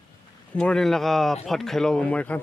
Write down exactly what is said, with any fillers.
morning laka phat khailo moi khan